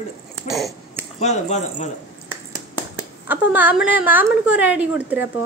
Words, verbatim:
அப்ப மாமன மாமனுக்கு ஒரு அடி கொடுத்துரு அப்போ.